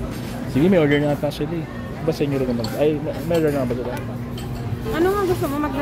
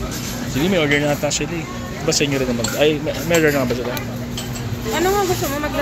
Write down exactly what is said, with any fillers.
Sige, may order na ata sila eh. Ba sa inyo rin naman? Ay, may order na ba sila? Ano nga gusto mo?